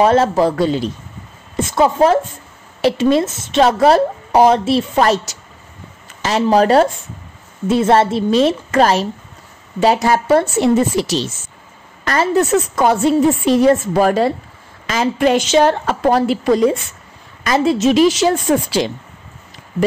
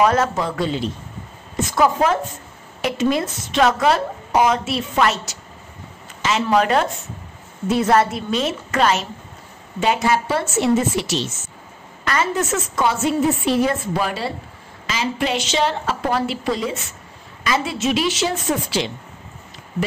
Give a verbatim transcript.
all a burglary. Scuffles, it means struggle or the fight. And murders, these are the main crime that happens in the cities. And this is causing the serious burden and pressure upon the police and the judicial system.